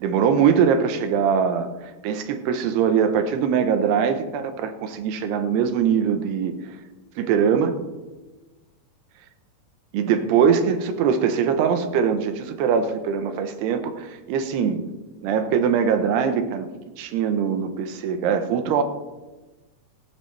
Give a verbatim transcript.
Demorou muito, né, para chegar. Pense que precisou ali a partir do Mega Drive, cara, para conseguir chegar no mesmo nível de fliperama. E depois que superou, os P C já estavam superando, já tinha superado o fliperama faz tempo. E assim, na época do Mega Drive, cara, o que tinha no, no P C? Cara, Full Throttle.